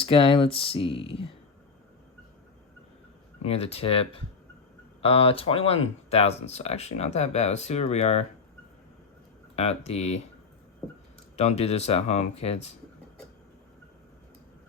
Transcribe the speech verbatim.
guy, let's see. Near the tip. Uh, twenty-one thousand, so actually not that bad. Let's see where we are at the... Don't do this at home, kids.